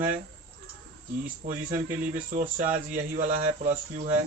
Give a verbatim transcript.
है, इस पोजीशन के लिए भी सोर्स चार्ज यही वाला है, प्लस क्यू है।